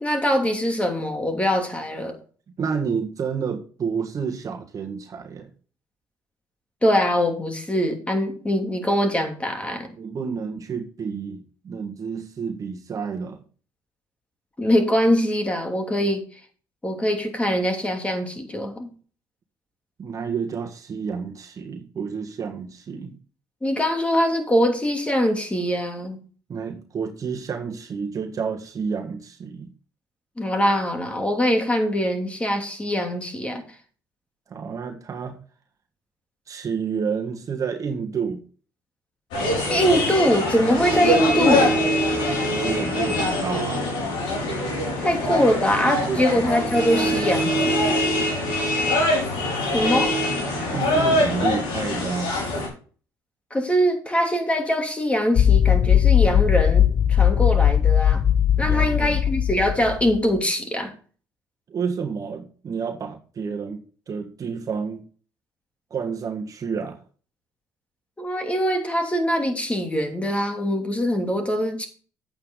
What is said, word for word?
那到底是什么？我不要猜了。那你真的不是小天才耶。对啊，我不是啊，你你跟我讲答案。你不能去比冷知识比赛了。没关系的，我可以我可以去看人家下象棋就好。那一个叫西洋棋，不是象棋。你刚说它是国际象棋呀、啊。那国际象棋就叫西洋棋。好啦好啦，我可以看别人下西洋棋啊。好，那它起源是在印度。印度？怎么会在印度？太酷了吧！啊，结果它叫做西洋棋。什么？可是它现在叫西洋棋，感觉是洋人传过来的啊。那它应该一开始要叫印度棋啊。为什么你要把别人的地方冠上去啊？啊，因为它是那里起源的啊。我们不是很多都是